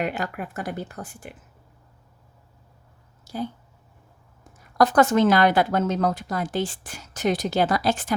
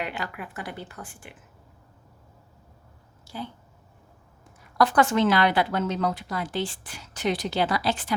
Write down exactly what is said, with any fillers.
aircraft got to be positive. Okay. Of course, we know that when we multiply these two together, x times